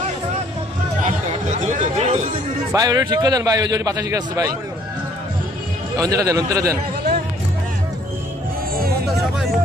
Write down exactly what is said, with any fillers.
ভাই ওটা ঠিক করে দেন ভাই, ওই যে বাতাসি গাছ ভাই, অন্যটা দেন অন্যটা দেন।